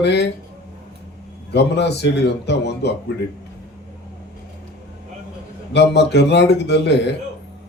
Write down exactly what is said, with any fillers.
ಗಮನ ಸೆಳೆಯುವಂತ ಒಂದು ಅಕ್ವಿಡೆಂಟ್ ನಮ್ಮ ಕರ್ನಾಟಕದಲ್ಲೇ